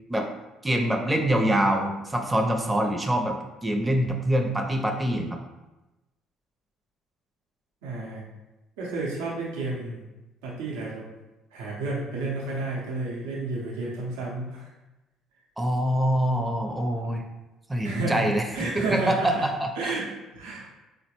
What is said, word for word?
แบบเกมแบบเล่นยาวๆซับซ้อนซับซ้อนหรือชอบแบบเกมเล่นกับเพื่อนปาร์ตี้ปาร์ตี้ครับอ่าก็คือชอบเล่นเกมปาร์ตี้แหละแบบหาเพื่อนไปเล่นไม่ค่อยได้ก็เลยเล่นอยู่กับเกมซ้อ๋อโอ้ยเห็นใจเลย